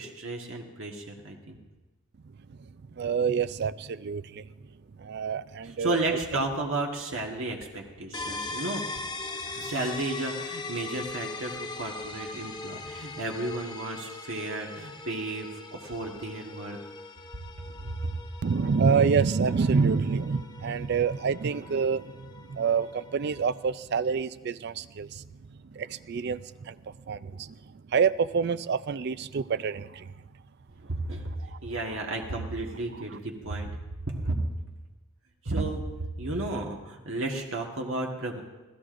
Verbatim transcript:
stress and pressure, I think. Uh, yes, absolutely. Uh, and So uh, let's talk about salary expectations. You know, salary is a major factor for corporate employee. Everyone wants fair pay f- for their work. Uh, yes, absolutely. And uh, I think uh, uh, companies offer salaries based on skills, experience, and performance. Higher performance often leads to better increment. Yeah, yeah, I completely get the point. So, you know, let's talk about pro-